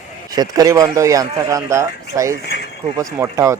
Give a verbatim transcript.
शेतकरी बांधव यांचा कांदा साईज खूपच मोठा होता.